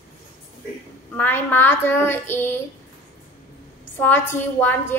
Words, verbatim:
My mother is forty-one years